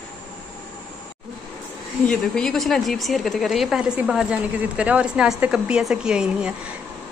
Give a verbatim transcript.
ये देखो, ये कुछ ना अजीब सी हरकतें कर रहा है। ये पहले से बाहर जाने की जिद कर रहा है और इसने आज तक कभी ऐसा किया ही नहीं है।